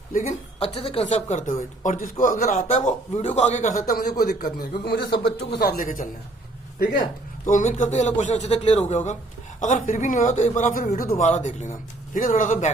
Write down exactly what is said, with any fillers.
लेकिन अच्छे से कंसेप्ट करते हुए। और जिसको अगर आता है वो वीडियो को आगे कर सकता है, मुझे कोई दिक्कत नहीं है, क्योंकि मुझे सब बच्चों को साथ लेके चलना है। ठीक है, तो उम्मीद करते हैं ये क्वेश्चन अच्छे से क्लियर हो गया होगा। अगर फिर भी नहीं हुआ तो एक बार आप फिर वीडियो दोबारा देख लेना। ठीक है, थोड़ा सा बैक